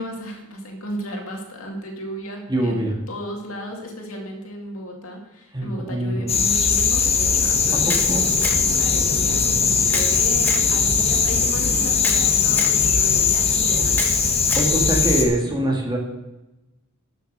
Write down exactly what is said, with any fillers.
vas a, vas a encontrar bastante lluvia Lluvia. en todos lados, especialmente en Bogotá. En En Bogotá llueve muchísimo. De hecho, ¿A poco? actualmente es época de lluvias. Llueve, hay días, hay semanas en las que ha estado lloviendo de día y de noche. O o sea que es una ciudad.